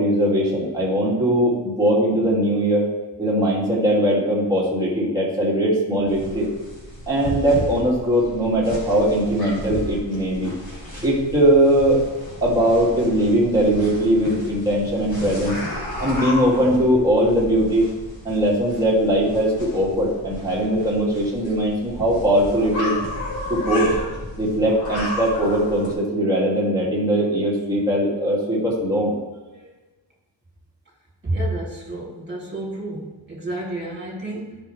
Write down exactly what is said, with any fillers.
reservation. I want to walk into the new year with a mindset that welcomes possibility, that celebrates small victories, and that honors growth no matter how incremental it may be. It uh, about living deliberately with intention and presence and being open to all the beauty and lessons that life has to offer. And having a conversation reminds me how powerful it is to pause, reflect, and step forward consciously rather than letting the years sweep, as, uh, sweep us along. Yeah, that's true. That's so true. Exactly. And I think